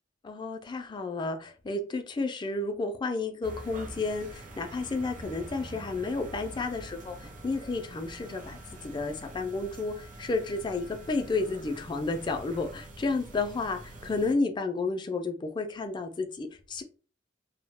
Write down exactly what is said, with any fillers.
哦，太好了。诶，对，确实如果换一个空间，哪怕现在可能暂时还没有搬家的时候，你也可以尝试着把自己的小办公桌设置在一个背对自己床的角落，这样子的话，可能你办公的时候就不会看到自己